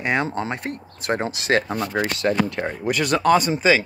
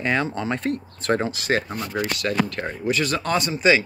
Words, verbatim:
am on my feet, so I don't sit. I'm not very sedentary, which is an awesome thing.